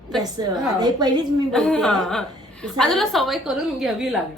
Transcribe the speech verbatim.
पहिलीच मी बोलते. तुला सवय करून घ्यावी लागेल.